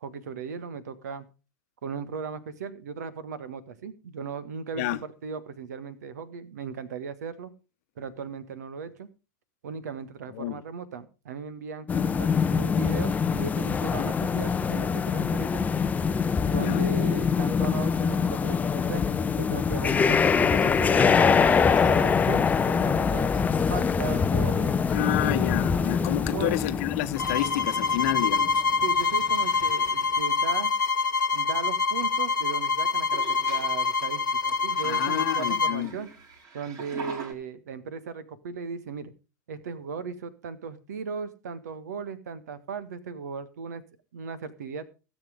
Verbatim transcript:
hockey sobre hielo me toca con un programa especial y otra de forma remota, ¿sí? Yo no, nunca he visto un Ya. partido presencialmente de hockey, me encantaría hacerlo, pero actualmente no lo he hecho, únicamente a través de forma Oh. remota. A mí me envían como un video Ah, ya. Como que tú eres el que da las estadísticas al final, digamos. Sí, yo soy como el que, el que da, da los puntos de donde se sacan las características, las estadísticas, ¿sí? Yo suministro Ah, la ya. información donde la empresa recopila y dice, mire, este jugador hizo tantos tiros, tantos goles, tantas faltas, este jugador tuvo una, una asertividad